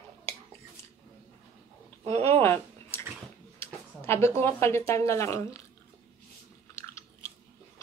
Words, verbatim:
Oo nga. Sabi ko nga palitan na lang.